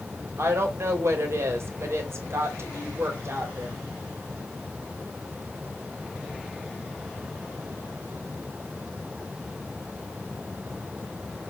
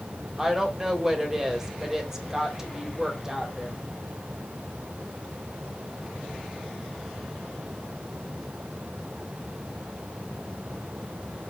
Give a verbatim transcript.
I don't know what it is, but it's got to be worked out there.